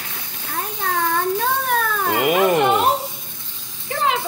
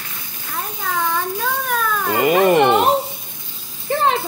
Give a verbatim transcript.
I got no. Oh.